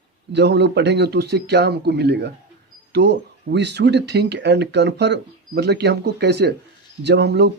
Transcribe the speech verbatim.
जब हम लोग पढ़ेंगे तो उससे क्या हमको मिलेगा। तो we should think and confirm मतलब कि हमको कैसे, जब हम लोग